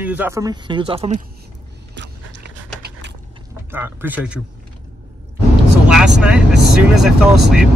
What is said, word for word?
Can you use that for me? Can you use that for me? All right, appreciate you. So last night, as soon as I fell asleep,